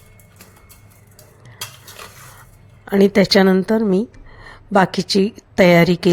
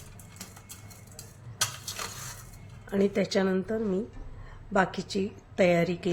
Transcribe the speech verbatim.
आणि त्याच्यानंतर मी बाकीची तयारी केली.